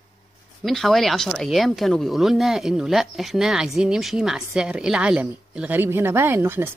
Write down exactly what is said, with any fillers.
من حوالي عشر ايام كانوا بيقولوا لنا انه لا احنا عايزين نمشي مع السعر العالمي. الغريب هنا بقى انه احنا